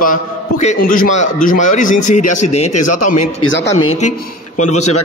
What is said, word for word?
Porque um dos, ma dos maiores índices de acidente é exatamente, exatamente quando você vai